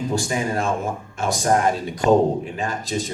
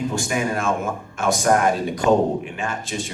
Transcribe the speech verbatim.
people standing out outside in the cold, and not just your